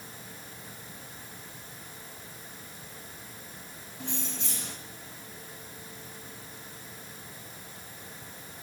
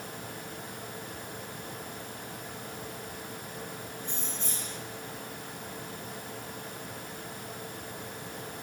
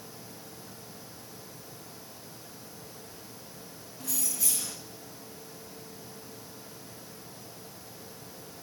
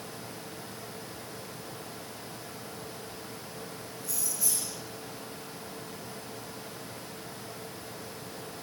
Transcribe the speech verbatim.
(no speech)